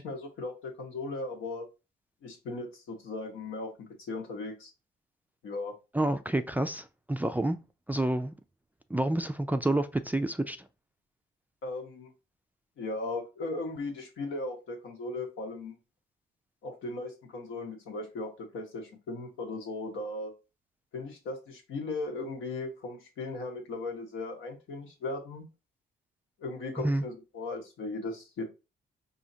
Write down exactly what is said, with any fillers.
nicht mehr so viel auf der Konsole, aber ich bin jetzt sozusagen mehr auf dem P C unterwegs. Ja. Oh, okay, krass. Und warum? Also, warum bist du von Konsole auf P C geswitcht? Ähm, ja, irgendwie die Spiele auf der Konsole, vor allem auf den neuesten Konsolen, wie zum Beispiel auf der PlayStation fünf oder so, da finde ich, dass die Spiele irgendwie vom Spielen her mittlerweile sehr eintönig werden. Irgendwie kommt es Mhm. mir so vor, als wäre jedes,